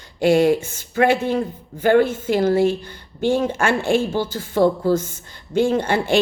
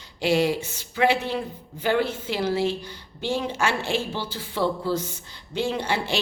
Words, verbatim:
uh, spreading very thinly, being unable to focus, being unable